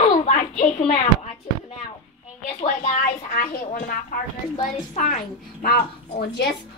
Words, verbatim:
Boom! I take him out. I took him out. And guess what, guys? I hit one of my partners, but it's fine. My, well, just